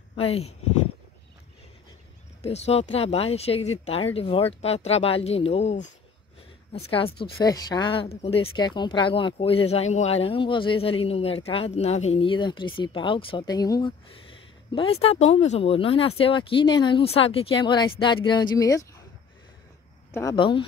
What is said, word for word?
Aí, o pessoal trabalha, chega de tarde, volta para o trabalho de novo. As casas tudo fechadas. Quando eles querem comprar alguma coisa, eles vão em Moarango, às vezes ali no mercado, na avenida principal, que só tem uma. Mas tá bom, meus amores. Nós nascemos aqui, né? Nós não sabemos o que é morar em cidade grande mesmo. Tá bom.